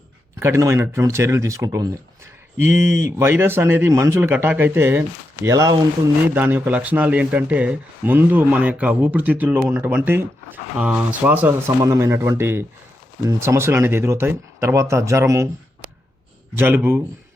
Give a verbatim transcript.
కఠినమైనటువంటి చర్యలు తీసుకుంటూ ఉంది. ఈ వైరస్ అనేది మనుషులకు అటాక్ అయితే ఎలా ఉంటుంది, దాని యొక్క లక్షణాలు ఏంటంటే, ముందు మన యొక్క ఊపిరితిత్తుల్లో ఉన్నటువంటి శ్వాస సంబంధమైనటువంటి సమస్యలు అనేది ఎదురవుతాయి. తర్వాత జ్వరము, జలుబు,